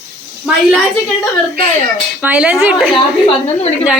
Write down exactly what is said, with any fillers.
മൈലാഞ്ചി ഇട്ട് വെറുതായോ? മൈലാഞ്ചി ഇട്ട്